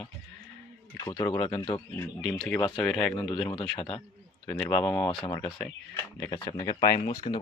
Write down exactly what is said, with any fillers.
এই কবুতরগুলো কিন্তু ডিম থেকে বাচ্চা বের হয় একদম দুধের মতন সাদা। তো এদের বাবা মাও আছে আমার কাছে, দেখাচ্ছি আপনাকে। পায়ে মুছ কিন্তু